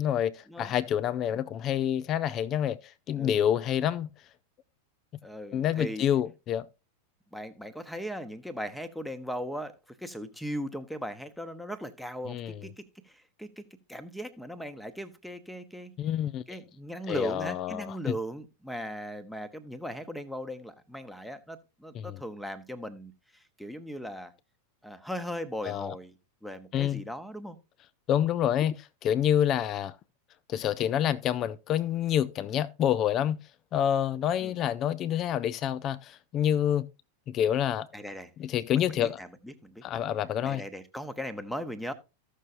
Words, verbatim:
Đúng rồi, à, Nó hai triệu năm này nó cũng hay khá là hay nhắc này, cái ừ, điệu hay lắm, ừ, nói về thì chill, thì đó. bạn bạn có thấy á, những cái bài hát của Đen Vâu á, v cái sự chill trong cái bài hát đó nó nó rất là cao hông? Cái cái Ừm, cái cái cái cái cái cảm giác mà nó mang lại cái cái cái cái ừm, cái năng thì, lượng hả? Cái ờ, năng lượng mà mà cái những cái bài hát của Đen Vâu đen lại mang lại á, nó nó nó ừm, thường làm cho mình, kiểu, giống như là, à, hơi hơi bồi ờ, hồi về một cái ừm, gì đó, đúng hông? đúng, đúng rồi ấy, kiểu như là, thực sự thì nó làm cho mình có nhiều cảm giác bồi hồi lắm. Ờ, nói Ừm, là nói chứ như thế nào để sao ta? Như, kiểu là, đây, đây, đây, thì, kiểu mình như, mình thiệt biết nè, mình biết, mình biết à, nè. à, bạn bạn cứ Đây, nói đi. đây, đây, có một cái này mình mới vừa nhớ.